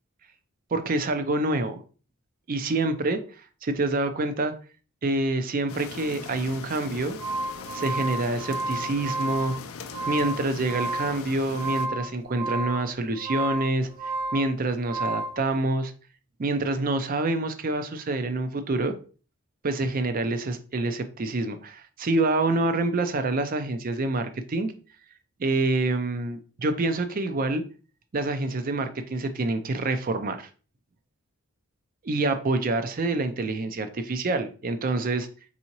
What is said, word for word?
porque es algo nuevo. Y siempre, si te has dado cuenta, eh, siempre que hay un cambio, se genera escepticismo, mientras llega el cambio, mientras se encuentran nuevas soluciones, mientras nos adaptamos, mientras no sabemos qué va a suceder en un futuro, pues se genera el, esces- el escepticismo. Si va o no a reemplazar a las agencias de marketing, em, yo pienso que igual las agencias de marketing se tienen que reformar y apoyarse de la inteligencia artificial. Entonces,